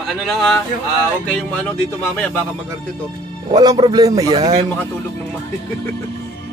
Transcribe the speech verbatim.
Ano lang ha, uh, huwag kayong ano dito mamaya, baka mag-arte to. Walang problema yan. Baka hindi kayo makatulog ng mahal.